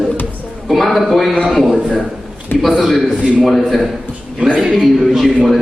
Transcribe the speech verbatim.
Команда Боїнга молиться. І пасажири всі моляться. І навіть невіруючі моляться.